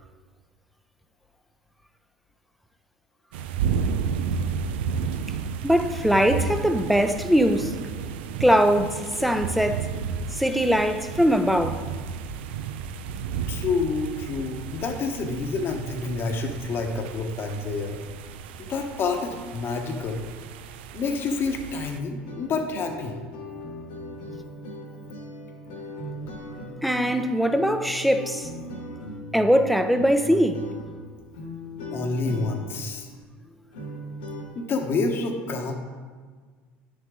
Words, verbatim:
But flights have the best views clouds, sunsets, city lights from above. True, true. That is the reason I'm thinking I should fly a couple of times a year. That part is magical. Makes you feel tiny but happy. And what about ships? Ever travel by sea? Only once. The waves were calm